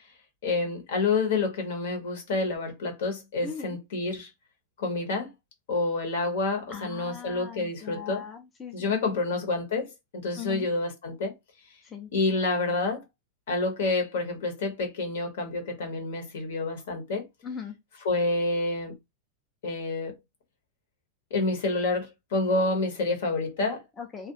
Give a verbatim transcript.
Em, algo de lo que no me gusta de lavar platos es Ujú. sentir comida o el agua, o sea, no es algo Ah, que disfruto. ya. Sí, Yo sí. me compré unos guantes, entonces eso Ujú. ayudó bastante. Sí. Y la verdad, algo que, por ejemplo, este pequeño cambio que también me sirvió bastante Ujú. fue, eh en mi celular pongo mi serie favorita Okey.